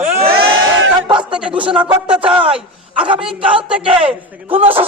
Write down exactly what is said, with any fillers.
campus থেকে ঘোষণা করতে চাই, আগামীকাল থেকে কোন